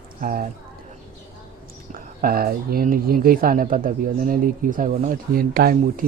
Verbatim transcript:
အဲအဲရင်းရင်းကိစ္စနဲ့ပတ်သက်ပြီးတော့နည်းနည်းလေး queue site ပေါ့နော်ရင်တိုင်းမှု